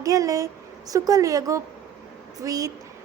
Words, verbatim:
गेले. सुकली go with